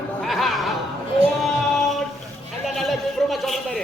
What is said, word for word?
ஓ நல்ல நல்ல சூப்பரமா சொல்ற பாரு.